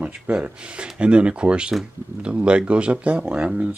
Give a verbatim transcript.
much better. And then of course the, the leg goes up that way. I mean,